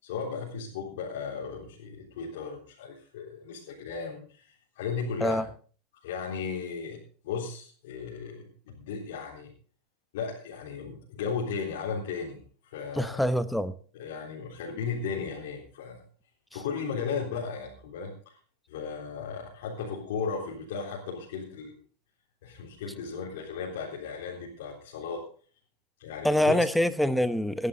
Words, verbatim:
سواء بقى فيسبوك بقى، مش تويتر، مش عارف انستجرام، الحاجات دي كلها. اه. يعني بص إيه، الد- يعني لا يعني جو تاني، عالم تاني. ف ايوه طبعا. يعني خاربين الدنيا هناك. ف في كل المجالات بقى، يعني خد بالك. فحتى في الكوره، في البتاع، حتى مشكله ال... مشكله الزمالك الاخرانيه بتاعت الاعلان دي، بتاعت اتصالات. يعني انا انا بص. شايف ان ال-